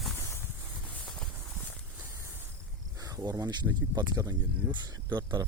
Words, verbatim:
Orman içindeki patikadan geliniyor. Dört taraf